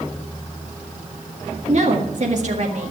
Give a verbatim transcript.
No, said Mister Redmayne.